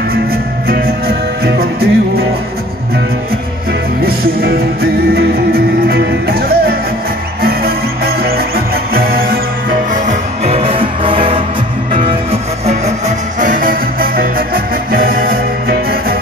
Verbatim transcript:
contigo y sin ti.